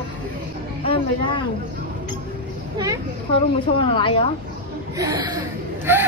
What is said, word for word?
Em mới đang. Thôi đúng một chung là lại đó.